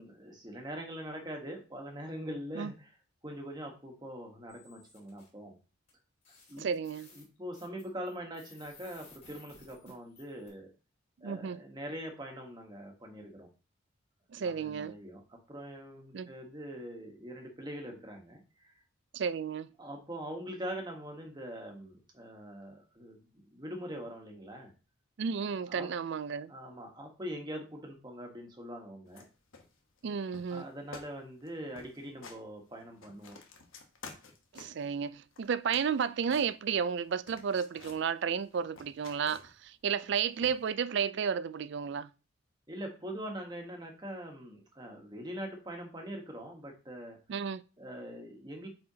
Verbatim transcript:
சில நேரங்கள்ல நடக்காது. பல நேரங்கள்ல ம். கொஞ்சம் கொஞ்சம் அப்பப்போ நடக்கும்னு வச்சுக்கோங்களேன். அப்போ இப் சரிங்க. இப்போ சமீப காலமா என்னாச்சுன்னாக்கா, அப்புறம் திருமணத்துக்கு அப்புறம் வந்து அ ம்ஹ்ம். நெறைய பயணம் நாங்க பண்ணியிருக்கிறோம். நானும் என் சரிங்க. மனைவியும். அப்புறம் ம். எனக்கு வந்து இரண்டு பிள்ளைகள் இருக்கிறாங்க. சரிங்க. அப்போ அவங்களுக்காக நம்ம வந்து இந்த அ விடுமுறை வரும் இல்லைங்களா? ம், ம். கண் அப் ஆமாங்க. ஆமா. அப்ப எங்கேயாவது கூட்டின்னு போங்க அப்படின்னு சொல்லுவாங்க அவங்க. ம்ஹ்ம். அதனால வந்து அடிக்கடி நம்போ பயணம் பண்ணுவோம். சரிங்க. இப்ப பயணம் பார்த்தீங்கன்னா, எப்படி உங்களுக்கு பஸ்ல போறது பிடிக்குங்களா? ட்ரெயின் போறது பிடிக்குங்களா? இல்ல ஃப்ளைட்லயே போயிட்டு ஃப்ளைட்லயே வர்றது பிடிக்குங்களா? இல்ல பொதுவா நாங்க என்னன்னாக்கா, ம் அ வெளிநாட்டு பயணம் பண்ணியிருக்கிறோம். பட் ம். அ எங்களுக்கு